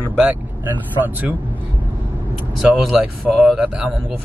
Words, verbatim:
in the back and in the front too. So I was like, fuck, I I'm gonna go for